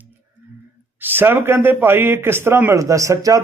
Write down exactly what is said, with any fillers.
ਸਾਹਿਬ ਕਹਿੰਦੇ ਭਾਈ ਇਹ ਕਿਸ ਤਰ੍ਹਾਂ ਮਿਲਦਾ, ਸੱਚਾ